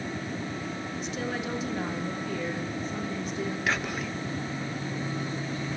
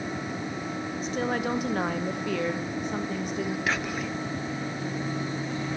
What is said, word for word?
Still I don't deny the fear something's didn't... Don't believe.